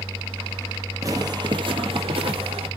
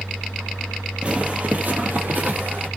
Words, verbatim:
(no speech)